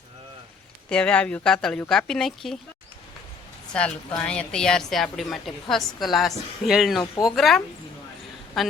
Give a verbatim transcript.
તે હવે આવ્યું કાતળિયું કાપી નાખી. ચાલો તો અહીંયા તૈયાર છે આપણી માટે ફર્સ્ટ ક્લાસ ભેળનો પ્રોગ્રામ. અને